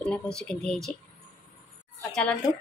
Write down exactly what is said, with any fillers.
पुनः कौची केमती है चलतु